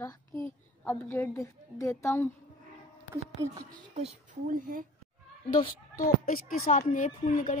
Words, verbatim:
की अपडेट दे, देता हूँ। कुछ कुछ कुछ फूल हैं दोस्तों, इसके साथ नए फूल निकले।